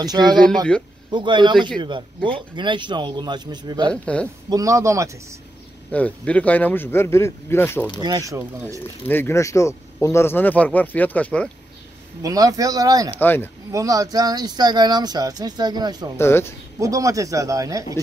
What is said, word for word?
iki yüz elli bak, diyor. Bu kaynamış Öteki... biber. Bu güneşle olgunlaşmış biber. He, he. Bunlar domates. Evet. Biri kaynamış biber, biri güneşle olgunlaşmış. Güneşle olgunlaşmış. Ne güneşle onun arasında ne fark var? Fiyat kaç para? Bunların fiyatları aynı. Aynı. Bunlar sen ister kaynamış alırsın, ister güneşle olgunlaşmış. Evet. Bu domatesler de aynı.